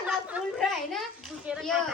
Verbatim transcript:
फुल है ना